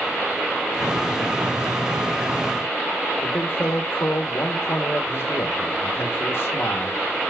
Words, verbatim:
The big fellow curled one corner of his lip in a contemptuous smile.